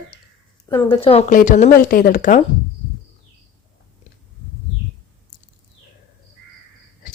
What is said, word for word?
നമുക്ക് ചോക്ലേറ്റ് ഒന്ന് മെൽറ്റ് ചെയ്തെടുക്കാം.